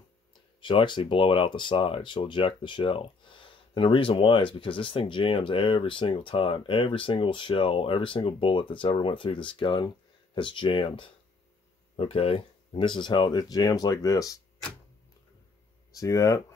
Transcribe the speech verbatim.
She'll actually blow it out the side. She'll eject the shell. And the reason why is because this thing jams every single time. Every single shell, every single bullet that's ever went through this gun has jammed. Okay? And this is how it jams like this. See that?